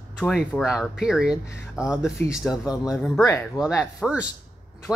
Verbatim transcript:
twenty-four hour period, uh, the Feast of Unleavened Bread. Well, that first